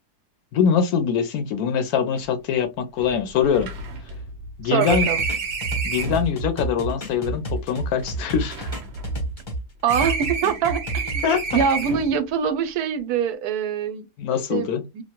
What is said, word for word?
Bunu nasıl bilesin ki? Bunun hesabını çat diye yapmak kolay mı? Soruyorum. Sor Birden bakalım. birden yüze kadar olan sayıların toplamı kaçtır? Aa, ya bunun yapılımı şeydi. e, işte Nasıldı?